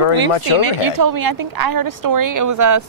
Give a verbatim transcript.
very We've much seen overhead. It. You told me, I think I heard a story. It was a